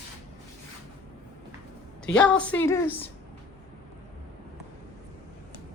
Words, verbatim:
Do y'all see this?